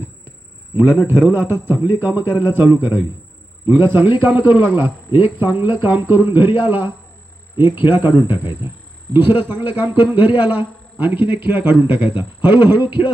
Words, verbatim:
मुलांना ठरवलं आता चांगली कामं करायला चालू करावी. मुलगा चांगली कामं करू लागला. एक चांगलं काम करून घरी आला, एक खिळा काढून टाकायचा. दुसरं चांगलं काम करून घरी आला, आणखीन एक खिळा काढून टाकायचा. हळूहळू खिळा